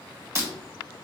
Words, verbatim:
(no speech)